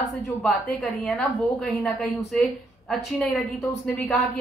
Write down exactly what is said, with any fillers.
से जो बातें करी है ना वो कहीं ना कहीं उसे अच्छी नहीं लगी, तो उसने भी कहा कि